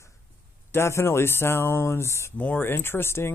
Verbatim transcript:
definitely sounds more interesting